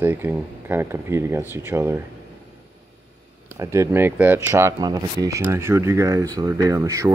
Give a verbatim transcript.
they can kind of compete against each other. I did make that shock modification I showed you guys the other day on the short.